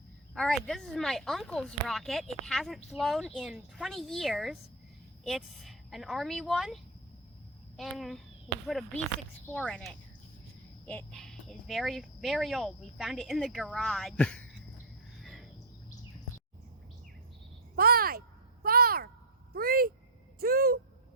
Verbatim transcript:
All right, this is my uncle's rocket. It hasn't flown in twenty years. It's an Army one, and he put a B sixty-four in it. It is very, very old. We found it in the garage. Five, four, three, two,